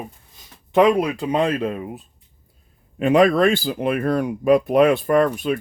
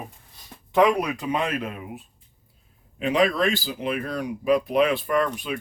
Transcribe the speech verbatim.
totally tomatoes. And they recently, here in about the last five or six